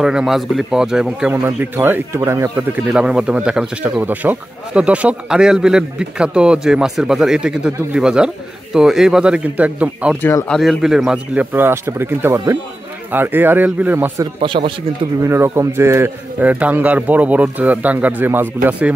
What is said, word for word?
ধরনের মাছগুলি পাওয়া যায় এবং কেমন বিক্রি হয় একটু পরে আমি আপনাদেরকে নিলামের মাধ্যমে দেখানোর চেষ্টা করবো দর্শক। তো দর্শক, আড়িয়াল বিলের বিখ্যাত যে মাছের বাজার, এটা কিন্তু দুগলি বাজার। তো এই বাজারে কিন্তু একদম অরিজিনাল আড়িয়াল বিলের মাছগুলি আপনারা আসলে পরে কিনতে পারবেন। আর এই আড়িয়াল বিলের মাছের পাশাপাশি কিন্তু বিভিন্ন রকম যে ডাঙ্গার বড় বড় ডাঙ্গার যে মাছগুলি আছে